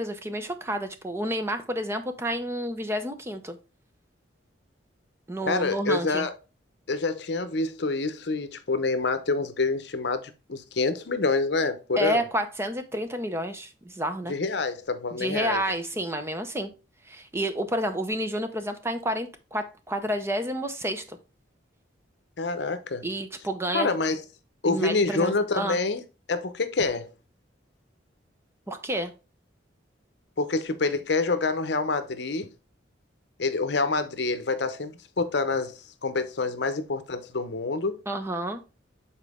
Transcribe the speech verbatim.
Eu fiquei meio chocada. Tipo, o Neymar, por exemplo, tá em vigésimo quinto no, no Cara, eu ranking. já, eu já tinha visto isso e, tipo, o Neymar tem uns ganhos estimados de uns quinhentos milhões, né? Por É, ano. quatrocentos e trinta milhões. Bizarro, De né? reais, tá falando De em reais. reais, sim, mas mesmo assim. E, o, por exemplo, o Vini Júnior, por exemplo, tá em quarenta, quadragésimo sexto. Caraca. E, tipo, Cara, ganha mas em o média Vini trezentos. Júnior Ah, também é porque quer. por quê? Porque, tipo, ele quer jogar no Real Madrid. Ele- o Real Madrid, ele vai estar sempre disputando as competições mais importantes do mundo. Aham.